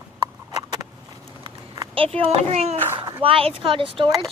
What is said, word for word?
If you're wondering why it's called a storage,